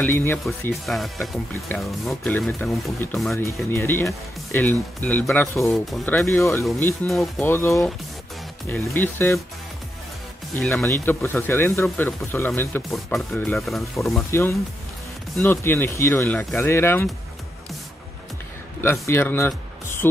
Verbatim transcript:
línea pues sí está, está complicado, ¿no? Que le metan un poquito más de ingeniería. El, el brazo contrario, lo mismo, codo, el bíceps y la manito pues hacia adentro, pero pues solamente por parte de la transformación. No tiene giro en la cadera. Las piernas